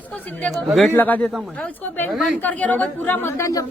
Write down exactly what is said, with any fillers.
gate लगा देता हूँ मैं, उसको बंद करके रखो, पूरा मतदान जब